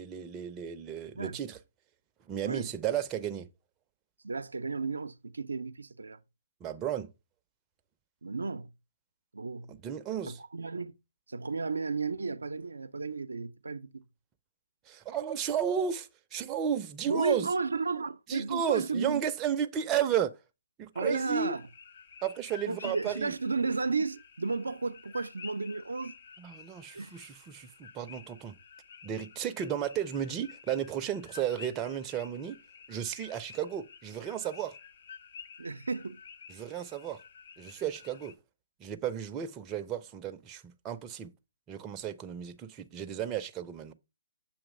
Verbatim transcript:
les, les, les, les, ouais. le titre. Miami, ouais. c'est Dallas qui a gagné. C'est Dallas qui a gagné en deux mille onze. Mais qui était M V P cette année-là? Bah, Brown. Mais non. Bro. En deux mille onze. Sa première année à Miami, il n'a pas gagné. Il n'a pas gagné. Il n'était pas M V P. Oh, je suis ouf! Je suis ouf! D-Rose! D-Rose! Youngest M V P ever! You're crazy! Ah. Après, je suis allé le voir à Paris. Là, je te donne des indices. Demande pourquoi, pourquoi je te demande deux mille onze. Ah non, je suis fou, je suis fou, je suis fou. Pardon, tonton. Derrick, tu sais que dans ma tête, je me dis, l'année prochaine, pour sa retirement cérémonie, je suis à Chicago. Je veux rien savoir. Je veux rien savoir. Je suis à Chicago. Je ne l'ai pas vu jouer, il faut que j'aille voir son dernier. Je suis impossible. Je vais commencer à économiser tout de suite. J'ai des amis à Chicago maintenant.